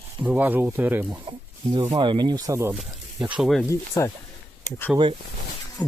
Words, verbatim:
виважувати рибу. Не знаю, мені все добре. Якщо ви це, якщо ви